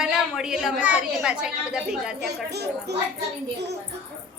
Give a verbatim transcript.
ના મળી એટલે અમે ફરીથી પાછા અહીંયા બધા ભેગા ત્યાં કટ કરવા.